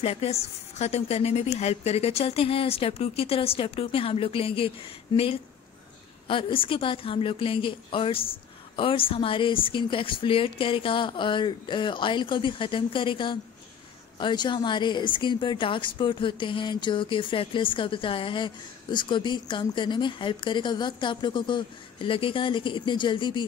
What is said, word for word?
फ्लैकनेस ख़त्म करने में भी हेल्प करेगा। चलते हैं स्टेप टू की तरफ। स्टेप टू में हम लोग लेंगे मिल्क और उसके बाद हम लोग लेंगे ओट्स। ओट्स हमारे स्किन को एक्सफोलिएट करेगा और ऑयल को भी ख़त्म करेगा, और जो हमारे स्किन पर डार्क स्पॉट होते हैं जो कि फ्लैकनेस का बताया है उसको भी कम करने में हेल्प करेगा। वक्त आप लोगों को लगेगा लेकिन इतने जल्दी भी